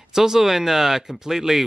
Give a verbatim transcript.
It's also in a completely